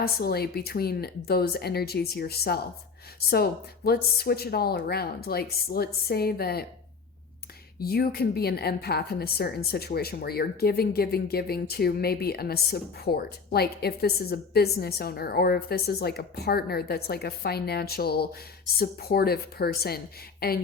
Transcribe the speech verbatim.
oscillate between those energies yourself. So let's switch it all around. Like, let's say that you can be an empath in a certain situation where you're giving, giving, giving to maybe an, a support. Like if this is a business owner, or if this is like a partner that's like a financial supportive person, and